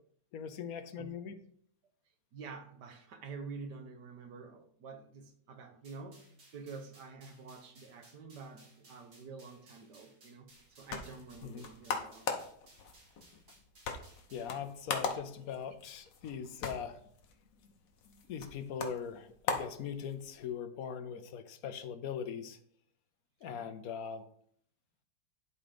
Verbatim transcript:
You ever seen the X Men movies? Yeah, but I really don't even remember what it's about, you know, because I have watched the X Men, but a real long time ago, you know, so I don't remember it really well. Yeah, it's uh, just about these uh, these people are, I guess, mutants who are born with like special abilities, and uh,